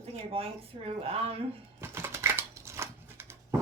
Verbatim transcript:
you're going through um,